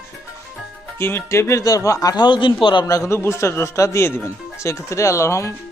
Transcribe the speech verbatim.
কিমির tablet দেওয়ার পর আঠারো দিন পর আপনারা কিন্তু বুস্টার ডোজটা দিয়ে দিবেন। সেক্ষেত্রে আল্লাহর রহম